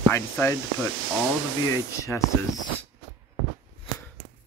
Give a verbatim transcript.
I decided to put all the V H S's